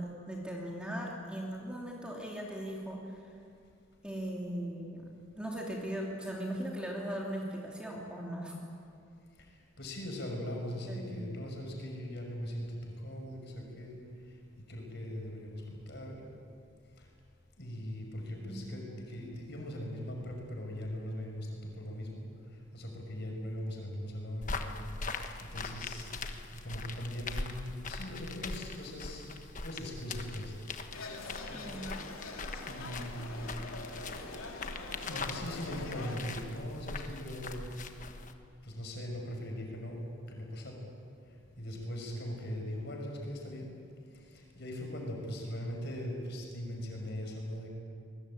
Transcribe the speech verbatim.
de terminar y en algún momento ella te dijo, eh, no sé, te pidió, o sea, me imagino que le habrás dado alguna explicación o no. Pues sí, o sea, lo hablamos así, que no, sabes que yo ya no me siento tan cómodo, que saqué, y creo que deberíamos contar. Y porque pues que, que íbamos a la misma prepa, pero ya no nos veíamos tanto por lo mismo, o sea, porque ya no íbamos a la misma salón. Entonces, como que también, sí, otras cosas, otras excusas. Pues no sé, no preferiría que no, que no pasara. Y después como que digo, bueno, ¿sabes qué? Está bien. Y ahí fue cuando pues realmente pues dimensioné eso, ¿no? De